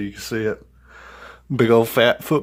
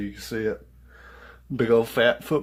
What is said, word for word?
You can see it. Big old fat football.